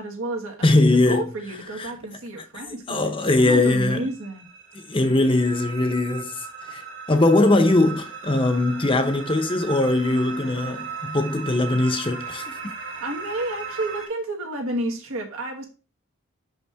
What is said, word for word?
as well as a, a good Yeah. goal for you to go back and see your friends because it Oh, yeah, sounds yeah. amazing. It really is. It really is. Uh, but what about you? Um, do you have any places, or are you gonna book the Lebanese trip? I may actually look into the Lebanese trip. I was